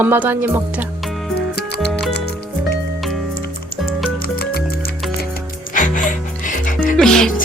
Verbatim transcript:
엄마도 한 입 먹자.